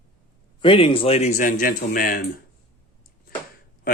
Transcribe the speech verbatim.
Greetings, ladies and gentlemen.